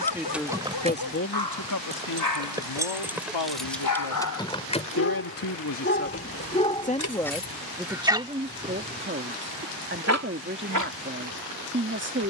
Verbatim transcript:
Because then we took up a standpoint of moral equality with love. Their attitude was exceptional. Send word that the children have taught codes and get over it in that way. He has